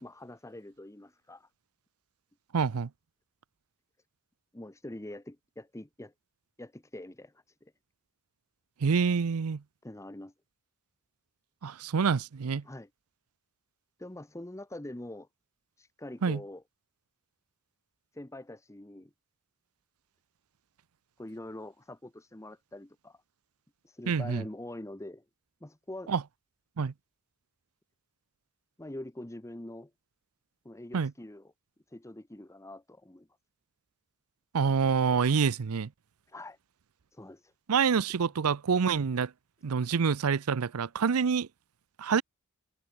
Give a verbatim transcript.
まあ、話されると言いますか、うんうん、もう一人でやってやってややってきてみたいな感じで。へえ。っていうのはあります。あ、そうなんですね。はい。でもまあその中でもしっかりこう、はい、先輩たちにこういろいろサポートしてもらったりとかする場合も多いので、うんうん、まあ、そこは、あ、はい、まあ、よりこう自分のこの営業スキルを成長できるかなとは思います。はい、ああ、いいですね。はい。そうですよ。前の仕事が公務員だの事務されてたんだから、完全に